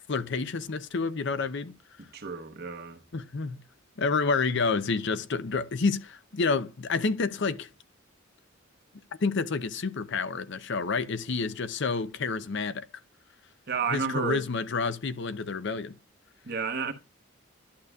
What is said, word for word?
flirtatiousness to him. You know what I mean? True. Yeah. Everywhere he goes, he's just he's you know I think that's like I think that's like his superpower in the show, right? Is he is just so charismatic. Yeah, I his remember, charisma draws people into the rebellion. Yeah, and